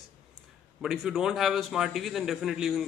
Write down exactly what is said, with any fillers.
But if you don't have a smart T V, then definitely you can